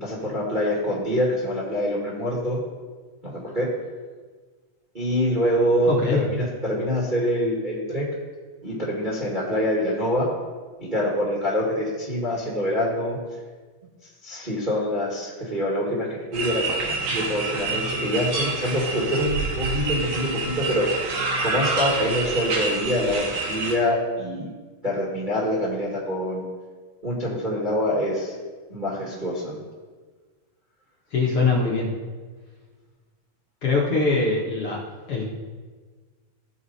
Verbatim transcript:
pasa por una playa escondida que se llama la playa del hombre muerto, no sé por qué, y luego okay. terminas, terminas de hacer el, el trek y terminas en la playa de Villanova, y claro, con el calor que tienes encima, haciendo verano, sí, son las, que te digo, la última que fui, la la noche que ya se empezando a oscurecer un poquito, un poquito, pero como ha estado cayendo el sol todo el día, la botella y terminar la caminata con un chapuzón en el agua es majestuosa. Sí, suena muy bien. Creo que la, el,